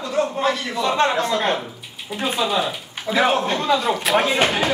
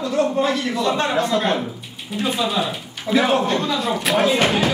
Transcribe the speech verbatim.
Дровку помогите, Сарнара помогает. Убил Сарнара. Убил на дровку.